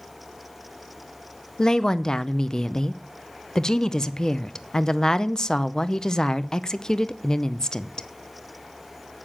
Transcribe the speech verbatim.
Lay one down immediately. The genie disappeared, and Aladdin saw what he desired executed in an instant.